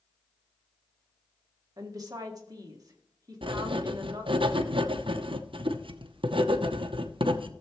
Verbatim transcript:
And besides these, he found in another chamber